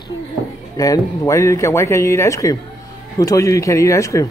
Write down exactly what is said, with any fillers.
And why did you, why can't you eat ice cream? Who told you you can't eat ice cream?